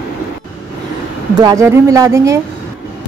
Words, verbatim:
गाजर भी मिला देंगे।